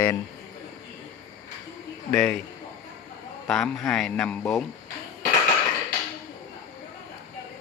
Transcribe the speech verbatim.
đen D tám hai năm bốn.